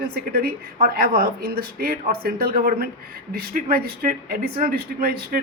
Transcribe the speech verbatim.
secretary or above in the state or central government, district magistrate, additional district magistrate,